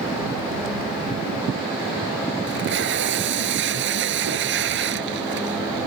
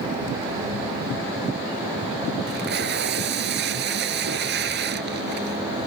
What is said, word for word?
(no speech)